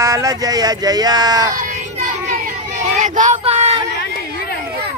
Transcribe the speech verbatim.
జయ జయ